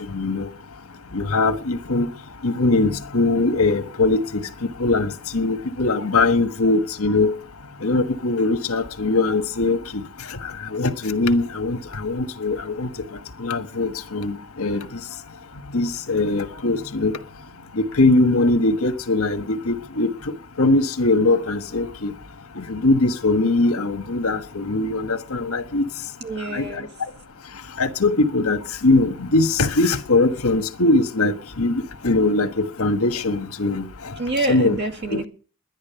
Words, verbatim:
you know. You have even even in school uh, politics, people are still people are buying votes, you know. A lot of people will reach out to you and say, okay, I want to win, I want I want to I want a particular vote from uh, this this uh, post, you know. They pay you money, they get to like they, they, they pr- promise you a lot and say, okay, if you do this for me, I will do that for you. You understand? Like it's I, I Yes. I tell people that you know this this corruption school is like you you know like a foundation to some Yeah, of definitely.